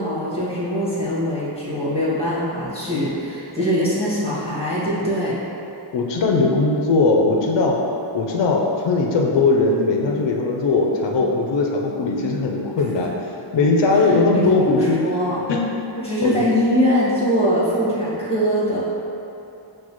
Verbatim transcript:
哦，就是目前为止我没有办法去就是有现在小孩，对不对？我知道你的工作，我知道，我知道村里这么多人，你每天要去给他们做产后，我住在产后护理，其实很困难，每一家都有那么多护士。你跟我说，我只是在医院做妇产科的。